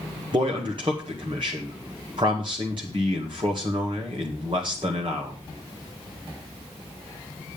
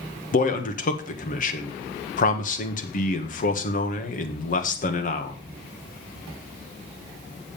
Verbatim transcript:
Boy undertook the commission, promising to be in Frosinone in less than an hour.